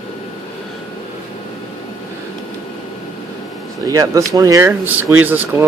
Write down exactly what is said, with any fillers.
So you got this one here, squeeze this glue